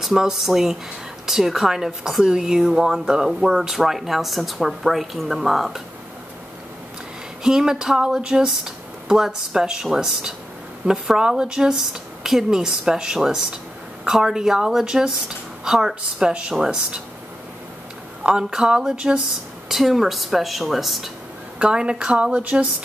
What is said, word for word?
It's mostly to kind of clue you on the words right now since we're breaking them up. Hematologist, blood specialist. Nephrologist, kidney specialist. Cardiologist, heart specialist. Oncologist, tumor specialist. Gynecologist,